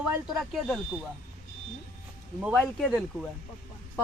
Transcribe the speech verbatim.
Mobile तोरा के दिलकुआ? Mobile के दिलकुआ?